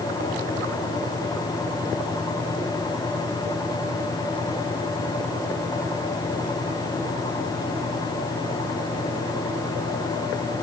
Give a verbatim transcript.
(no speech)